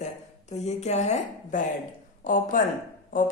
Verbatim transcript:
तो ये क्या है? बैड। ओपन